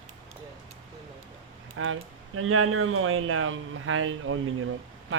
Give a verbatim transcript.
Yeah, still like that. Um, nalaro mo ngayon na mahal o mini-rope?